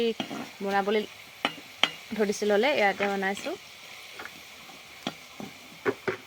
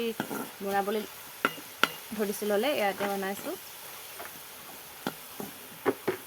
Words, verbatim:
বনাবলৈ ধৰিছিলোঁ, ইয়াতে বনাইছোঁ।